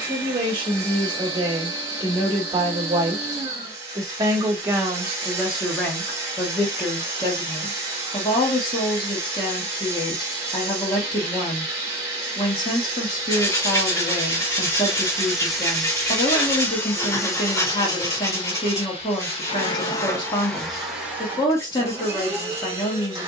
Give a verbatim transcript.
Tribulation these are they, denoted by the white; the spangled gowns the lesser rank of victors designate. Of all the souls that stand curate, I have elected one, when sense from spirit files away, and subterfuge is done. Although Emily Dickinson had been in the habit of sending occasional poems to friends and correspondents, the full extent of her writing was by no means